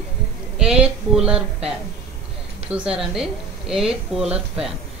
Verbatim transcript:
air cooler fan చూసారండి, air cooler fan